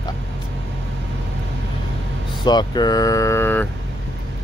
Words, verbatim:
Sucker.